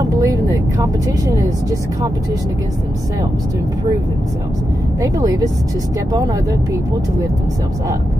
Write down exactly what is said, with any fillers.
I'm believing that competition is just competition against themselves, to improve themselves. They believe it's to step on other people to lift themselves up.